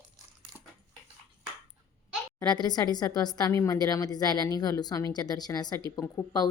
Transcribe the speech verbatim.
रात्री साडेसात वाजता आम्ही मंदिरामध्ये जायला निघालो स्वामींच्या दर्शनासाठी, पण खूप पाऊस